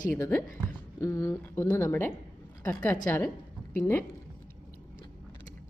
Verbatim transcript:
ചെയ്തത്. ഒന്ന് നമ്മുടെ കക്ക അച്ചാർ, പിന്നെ